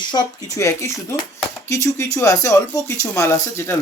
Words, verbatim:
সব কিছু একই, শুধু কিছু কিছু আছে, অল্প কিছু মাল আছে যেটা